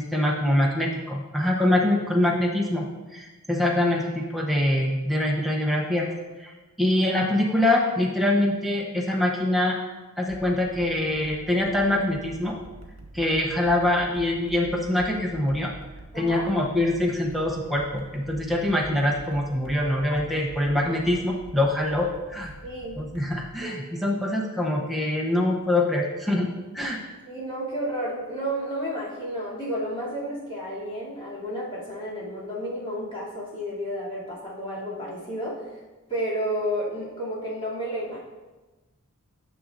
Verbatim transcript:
sistema como magnético. Ajá, con, magne con magnetismo se sacan ese tipo de, de radiografías. Y en la película, literalmente, esa máquina hace cuenta que tenía tal magnetismo que jalaba, y el, y el personaje que se murió tenía como piercings en todo su cuerpo. Entonces ya te imaginarás cómo se murió, ¿no? Obviamente por el magnetismo lo jaló. O sea, y son cosas como que no puedo creer. Sí, no, qué horror. No, no me imagino. Digo, lo más seguro es que alguien, alguna persona en el mundo, mínimo un caso, sí debió de haber pasado algo parecido, pero como que no me lo imagino.